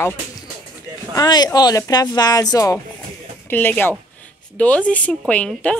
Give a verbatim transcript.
Ai, olha, pra vaso, ó. Que legal. doze e cinquenta.